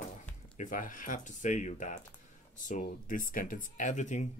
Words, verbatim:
uh, if I have to say you that, so this contains everything